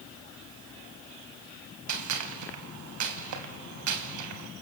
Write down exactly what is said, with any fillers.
(no speech)